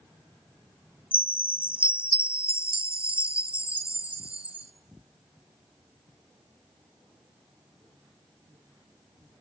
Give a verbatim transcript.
(no speech)